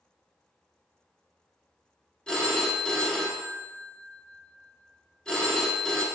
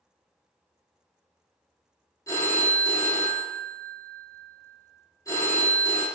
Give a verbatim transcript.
(no speech)